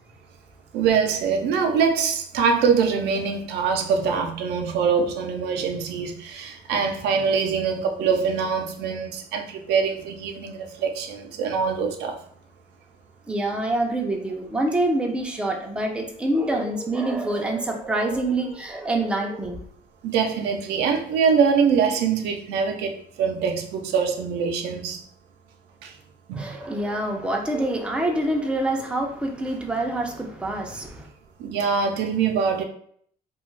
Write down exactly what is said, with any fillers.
Well said. Now let's tackle the remaining task of the afternoon, follow ups on emergencies and finalizing a couple of announcements and preparing for evening reflections and all those stuff. Yeah, I agree with you. One day may be short, but it's intense, meaningful, and surprisingly enlightening. Definitely. And we are learning lessons we never get from textbooks or simulations. Yeah, what a day. I didn't realize how quickly twelve hours could pass. Yeah, tell me about it.